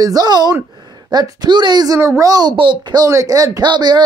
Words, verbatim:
his own. That's two days in a row, both Kelenic and Caballero